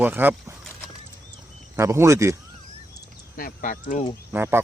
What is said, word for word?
ว่าครับหน้าปากหุ้งเลยติหน้าปากรูหน้าปาก